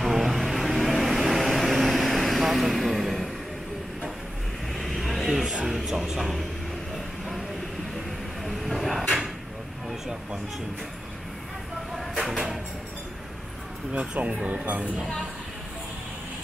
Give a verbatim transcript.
他这个就是早上，我要拍一下环境。这叫综合汤。